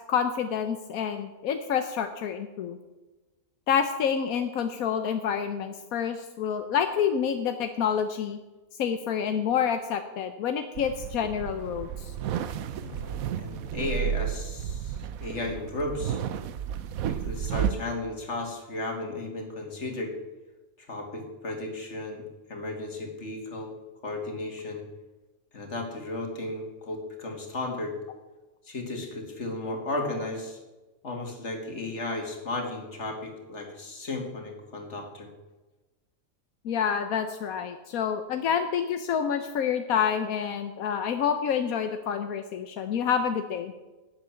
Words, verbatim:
confidence, and infrastructure improve. Testing in controlled environments first will likely make the technology safer and more accepted when it hits general roads. A I as A I improves, it could start handling tasks we haven't even considered: traffic prediction, emergency vehicle coordination, and adaptive routing could become standard. Cities could feel more organized, almost like the A I is managing traffic like a symphony conductor. Yeah, that's right. So, again, thank you so much for your time, and uh, I hope you enjoy the conversation. You have a good day.